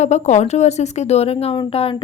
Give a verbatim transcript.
బాబా కాంట్రవర్సీస్కి దూరంగా ఉంటా అంటూ